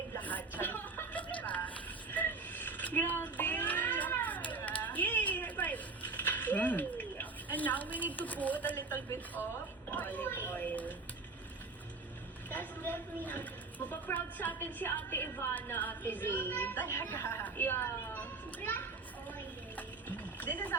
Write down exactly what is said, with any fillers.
Lahat siya. Diba? Grabe. Yay! High five! Mm. And now we need to put a little bit of olive oil. That's definitely mapaproud sa atin si Ate Ivana, Ate Zay. Talaga? Yeah. Black oil. This is